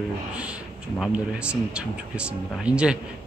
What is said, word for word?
좀 마음대로 했으면 참 좋겠습니다. 이제